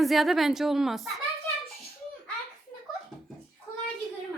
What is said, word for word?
Ziyade bence olmaz. Ben, bence şunun arkasına koy. Kolayca görürüm.